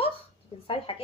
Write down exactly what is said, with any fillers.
صالحه